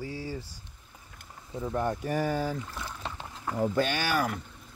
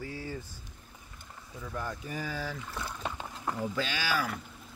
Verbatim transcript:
Leaves, put her back in. Oh, bam!